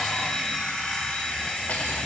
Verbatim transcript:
(no speech)